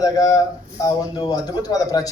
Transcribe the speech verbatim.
ಆ ಒಂದು ಅದ್ಭುತವಾದ ಪ್ರಾಚೀನ